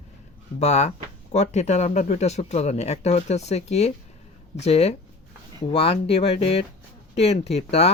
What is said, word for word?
বা কট থিটার আমরা দুইটা সূত্র জানি, একটা হচ্ছে কি যে ওয়ান ডিভাইডেড টেন থিটা